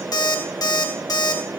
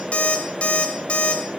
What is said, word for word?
(no speech)